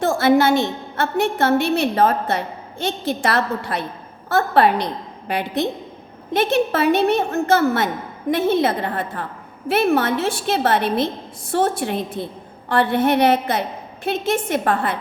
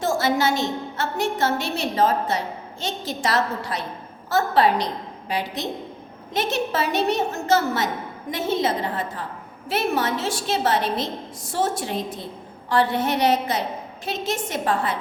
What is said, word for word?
तो अन्ना ने अपने कमरे में लौटकर एक किताब उठाई और पढ़ने बैठ गई, लेकिन पढ़ने में उनका मन नहीं लग रहा था। वे मालूष के बारे में सोच रही थी और रह रहकर खिड़की से बाहर